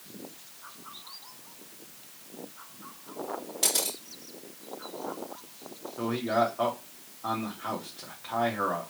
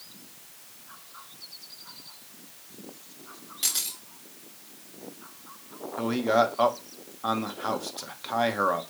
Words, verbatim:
So he got up on the house to tie her up.